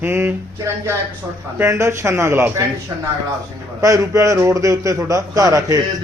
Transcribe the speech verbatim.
ਹੂੰ ਚੁਰੰਜਾ ਇੱਕ ਸੌ ਅਠਾਨਵੇਂ ਪਿੰਡ ਛੰਨਾ ਗੁਲਾਬ ਸਿੰਘ ਪਿੰਡ ਛੰਨਾ ਗੁਲਾਬ ਸਿੰਘ ਭਾਈ ਰੂਪੇ ਵਾਲੇ ਰੋਡ ਦੇ ਉੱਤੇ ਤੁਹਾਡਾ ਘਰ ਆ ਖੇਤ